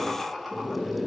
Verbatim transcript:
(no speech)